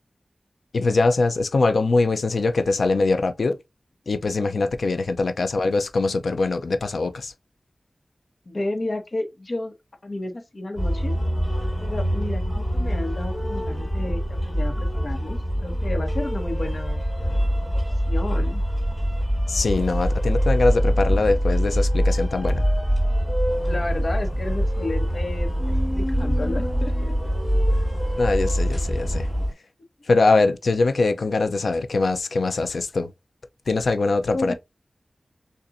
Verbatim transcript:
Y pues ya, o sea, es, es como algo muy, muy sencillo que te sale medio rápido. Y pues imagínate que viene gente a la casa o algo, es como súper bueno de pasabocas. Ve, mira que yo, a mí me fascina los mochis, pero mira que nunca me han dado como ganas de, de aprender a prepararlos. Creo que va a ser una muy buena opción. Sí, no, a, a ti no te dan ganas de prepararla después de esa explicación tan buena. La verdad es que eres excelente explicándola. No, yo sé, yo sé, yo sé. Pero a ver, yo, yo me quedé con ganas de saber qué más, qué más haces tú. ¿Tienes alguna otra por ahí?